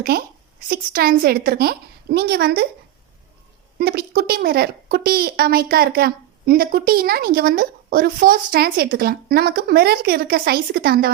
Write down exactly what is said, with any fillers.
இருக்கேன் six strands எடுத்திருக்கேன். நீங்கள் வந்து இந்த இப்படி குட்டி மிரர் குட்டி மைக்காக இருக்கா, இந்த குட்டின்னா நீங்கள் வந்து ஒரு ஃபோர் ஸ்ட்ராண்ட்ஸ் எடுத்துக்கலாம். நமக்கு மிரருக்கு இருக்க சைஸுக்கு தகுந்த